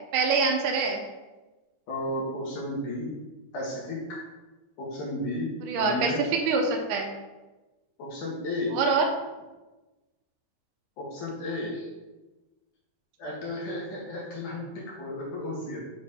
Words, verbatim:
पहले ही आंसर है। और option B Pacific, option B यार पैसिफिक भी हो सकता है, ऑप्शन ए और और ऑप्शन ए अटलांटिक ओशियन।